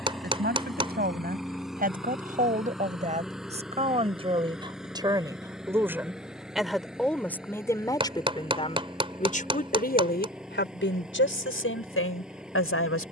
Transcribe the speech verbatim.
If Marfa Petrovna had got hold of that scoundrelly turnip, Luzhin, and had almost made a match between them, which would really have been just the same thing as I was